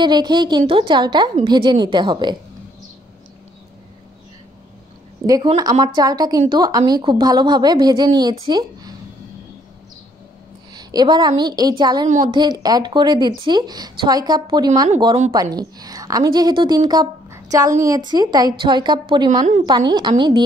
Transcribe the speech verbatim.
রেখেই কিন্তু চালটা ভেজে নিতে হবে। দেখুন আমার চালটা কিন্তু আমি খুব ভালোভাবে ভেজে নিয়েছি। এবার আমি এই চালের মধ্যে অ্যাড করে দিচ্ছি ছয় কাপ পরিমাণ গরম পানি। আমি যেহেতু তিন কাপ চাল নিয়েছি তাই ছয় কাপ পরিমাণ পানি আমি দিয়ে